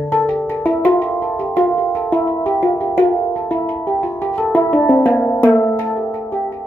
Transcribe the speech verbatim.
(no speech)